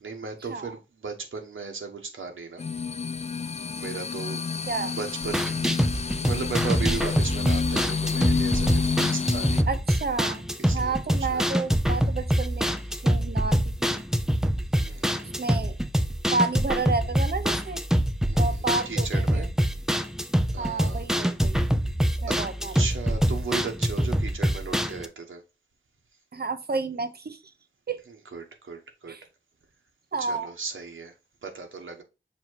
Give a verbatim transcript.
नहीं, मैं तो अच्छा। फिर बचपन में ऐसा कुछ था नहीं ना। मेरा तो क्या? बचपन, मतलब मैं तो अभी भी बारिश में नहाता हूँ, तो मेरे लिए ऐसा डिफरेंस था नहीं। अच्छा। हाँ, इसलिए तो मैं पूछा। तो मैं तो बचपन में खूब नहाती थी। उसमें पानी भरा रहता था ना, जैसे अ, पार्क कीचड़ होते थे। में। हाँ, वही वही वही मैं बहुत नहाती अच्छा, थी। तुम वही बच्चे हो जो कीचड़ में लौटते रहते थे। हाँ, वही मैं थी। Good good good. हाँ। चलो सही है, पता तो लगा।